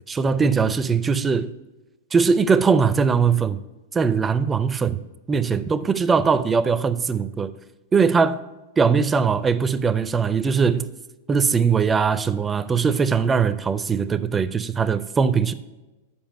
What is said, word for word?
说到垫脚的事情，就是就是一个痛啊，在蓝王粉在蓝王粉面前都不知道到底要不要恨字母哥，因为他表面上哦，哎，不是表面上啊，也就是他的行为啊什么啊，都是非常让人讨喜的，对不对？就是他的风评是